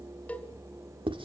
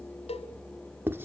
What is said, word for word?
(no speech)